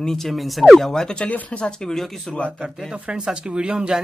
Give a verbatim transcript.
नीचे मेंशन किया हुआ है। तो चलिए फ्रेंड्स आज की वीडियो की शुरुआत करते हैं। तो फ्रेंड्स आज की वीडियो हम जाने